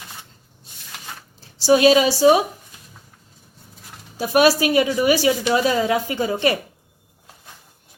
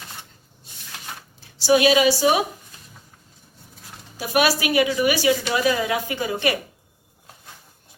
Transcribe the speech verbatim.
So here also, the first thing you have to do is you have to draw the rough figure, okay?